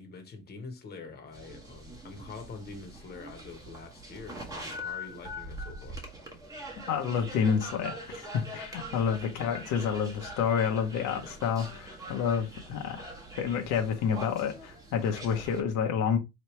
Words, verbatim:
You mentioned Demon Slayer. I um, I'm caught up on Demon Slayer as of last year. How are you liking it so far? I love Demon Slayer. I love the characters. I love the story. I love the art style. I love uh, pretty much everything about it. I just wish it was like long